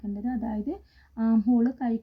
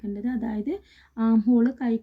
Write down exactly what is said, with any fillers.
കണ്ടത്. അതായത് ആം ഹോള് കൈ